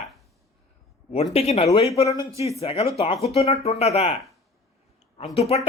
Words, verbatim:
ఒంటికి నలువైపుల నుంచి సెగలు తాకుతున్నట్టుండదా? అంతుపట్ట